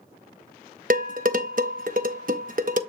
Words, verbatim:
(no speech)